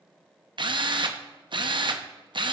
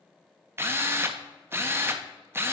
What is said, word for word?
(no speech)